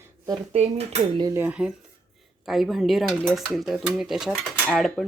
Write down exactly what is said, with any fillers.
तर ते मी ठेवलेले आहेत. काही भांडी राहिली असतील तर तुम्ही त्याच्यात ॲड पण